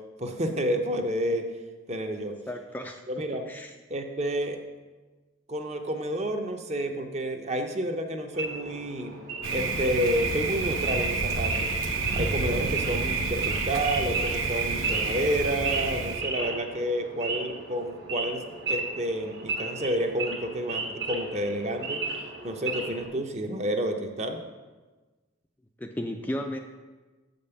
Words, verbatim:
puede, puede tener yo. Exacto. Pero mira, este, con el comedor, no sé, porque ahí sí es verdad que no soy muy, este, soy muy neutral en esa parte. Hay comedores que son de cristal, otros que son de madera, no sé la verdad que cuál, con, cuál, este, en mi casa se vería como, creo que más como que elegante. No sé qué opinas tú, si de madera o de cristal. Definitivamente.